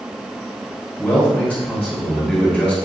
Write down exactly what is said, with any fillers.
Wealth makes possible a new adjustment